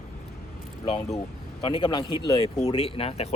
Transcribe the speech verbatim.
ลองดูตอนนี้กำลังฮิตเลยภูรินะแต่